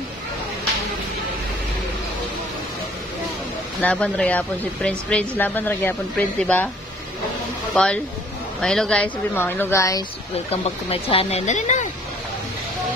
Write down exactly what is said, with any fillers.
Laban ra gyapon si Prince. Prince, laban ra gyapon Prince, diba? Paul? Oh, hello guys, sabi mo. Hello guys. Welcome back to my channel. Dali na.